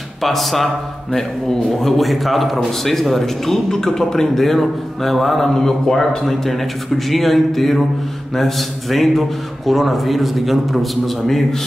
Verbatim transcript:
passar, né, o, o recado para vocês, galera, de tudo que eu tô aprendendo, né, lá no meu quarto, na internet. Eu fico o dia inteiro, né, vendo coronavírus, ligando para os meus amigos,